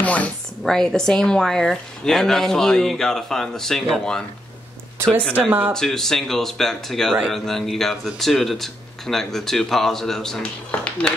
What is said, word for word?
ones, right? The same wire. Yeah, and that's then why you, you gotta find the single yeah. one. Twist them up. The two singles back together, right. and then you got the two to t connect the two positives. And